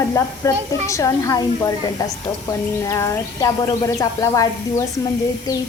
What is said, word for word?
मधला प्रत्येक क्षण हा इम्पॉर्टंट असतो, पण त्याबरोबरच आपला वाढदिवस म्हणजे ते